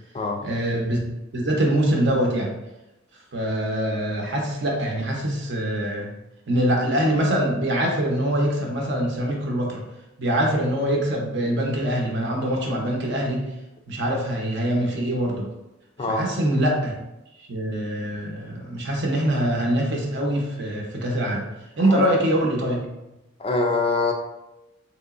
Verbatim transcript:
اه. آه، بز- بالذات الموسم دوت يعني. فحاسس لا يعني حاسس آه، ان لا- الاهلي مثلا بيعافر ان هو يكسب مثلا سيراميكا كليوباترا، بيعافر ان هو يكسب البنك الاهلي، ما عنده ماتش مع البنك الاهلي مش عارف هي هيعمل فيه ايه برضه. اه. فحاسس ان لا، مش آه، مش حاسس ان احنا هننافس قوي في في كاس العالم. انت رايك ايه؟ قول لي طيب. آه،